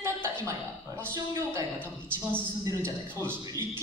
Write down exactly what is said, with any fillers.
だった今や、ファッション業界が多分一番進んでるんじゃないか。そうですね。一